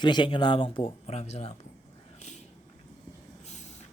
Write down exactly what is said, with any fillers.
screenshot nyo lamang po. Maraming salamat po.